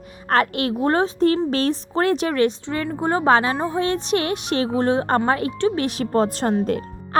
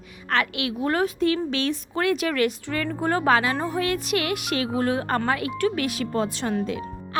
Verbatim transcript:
আর এইগুলোর theme base করে যে রেস্টুরেন্টগুলো বানানো হয়েছে সেগুলো আমার একটু বেশি পছন্দের।